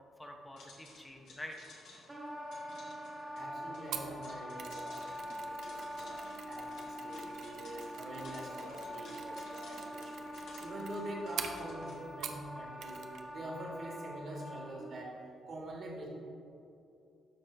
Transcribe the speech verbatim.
for a positive change, right? Absolutely, I completely agree with your point. As you said, it is awareness of being post-traumatic. Even though they come from different countries, they often face similar struggles that commonly